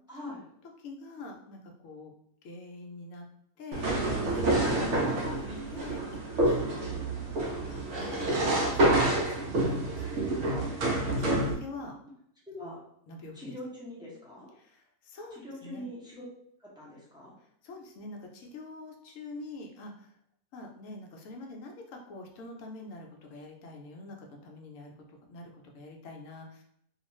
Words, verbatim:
はい。時が、なんかこう原因になって、で、その原因で、あの、そうなんですよ。きっかけは、それはな病気です。治療中にですか？そう治療中ですね。に仕事かったんですか？そうですね、なんか治療中に、あ、まあ、ね、なんかそれまで何かこう人のためになることがやりたいな、世の中のためになることがなることがやりたいな